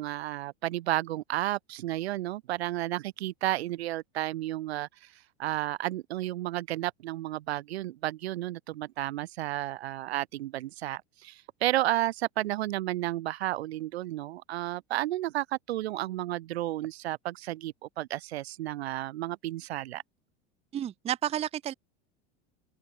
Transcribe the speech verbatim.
Ah, panibagong apps ngayon 'no, parang, ah, nakikita in real time yung, ah, ah, ano yung mga ganap ng mga bagyo bagyo 'no, na tumatama sa, ah, ating bansa. Pero, ah, sa panahon naman ng baha o lindol 'no, ah, paano nakakatulong ang mga drone sa pagsagip o pag-assess ng, ah, mga pinsala? Hmm, napakalaki tal